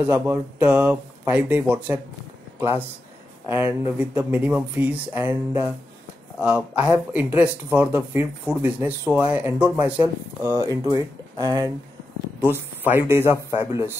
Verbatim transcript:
about uh, five day WhatsApp class and with the minimum fees, and uh, uh, I have interest for the food business, so I enrolled myself uh, into it, and those five days are fabulous.